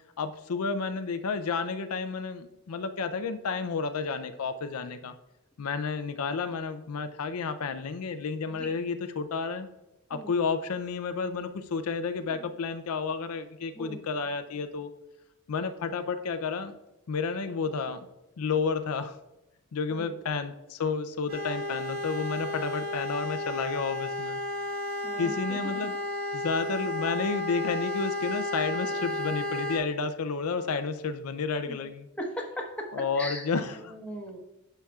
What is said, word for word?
अब सुबह मैंने देखा जाने के टाइम मैंने मतलब क्या था कि टाइम हो रहा था जाने का, ऑफ़िस जाने का। मैंने निकाला मैंने मैं था कि यहाँ पहन लेंगे, लेकिन जब मैंने देखा कि ये तो छोटा आ रहा है, अब कोई हुँ, ऑप्शन नहीं है मेरे पास, मैंने कुछ सोचा नहीं था कि बैकअप प्लान क्या होगा अगर कि कोई हुँ, दिक्कत आ जाती है तो। मैंने फटाफट क्या करा, मेरा ना एक वो था, लोवर था, जो कि मैं हुँ। पहन सो सोते टाइम पहनता था, वो मैंने फटाफट पहना और मैं चला गया ऑफ़िस में। किसी ने ओह! मतलब ज़्यादातर मैंने ही देखा नहीं कि उसके ना साइड में स्ट्रिप्स बनी पड़ी थी, एडिडास का लोगो था और साइड में स्ट्रिप्स बनी रेड कलर की और जो हुँ।